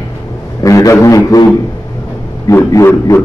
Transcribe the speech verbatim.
And it doesn't include your, your, your